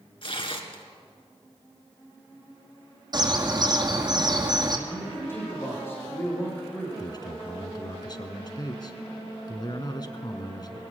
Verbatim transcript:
Things don't go like the Southern states, and they're not as common as they